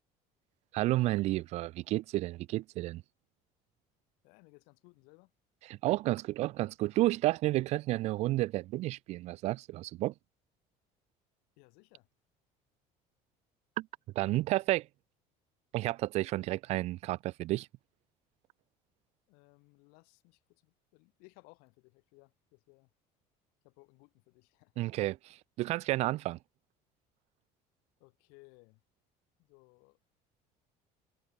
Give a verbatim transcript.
Hallo mein Lieber, wie geht's dir denn? Wie geht's dir denn? Ja, mir geht's ganz gut und selber? Auch ganz gut, auch ganz gut. Du, ich dachte mir, wir könnten ja eine Runde Wer bin ich spielen. Was sagst du? Hast du Bock? Ja, sicher. Dann perfekt. Ich habe tatsächlich schon direkt einen Charakter für dich. Ähm, lass mich kurz überlegen. Ich habe auch einen für dich, actually, ja. Das wär, ich habe auch einen guten für dich. Okay, du kannst gerne anfangen. Okay. So,